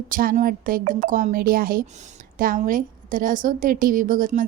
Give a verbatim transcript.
छान वाटतं, एकदम कॉमेडी आहे. त्यामुळे तर असं ते टी व्ही बघत माझा